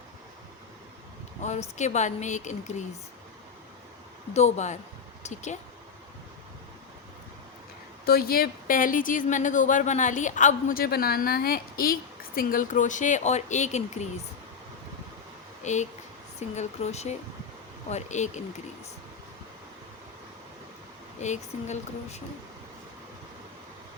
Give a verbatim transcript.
और उसके बाद में एक इंक्रीज़, दो बार, ठीक है। तो ये पहली चीज़ मैंने दो बार बना ली। अब मुझे बनाना है एक सिंगल क्रोशे और एक इंक्रीज़, एक सिंगल क्रोशे और एक इंक्रीज़, एक सिंगल क्रोशे